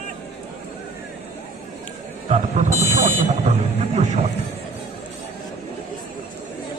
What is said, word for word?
তার প্রথম শট এবং দলের দ্বিতীয় শট।